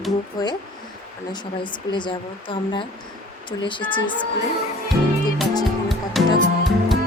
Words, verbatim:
Group হয়ে মানে সবাই স্কুলে যাব। তো আমরা চলে এসেছি স্কুলে, দেখতে পাচ্ছি এখানে কতটা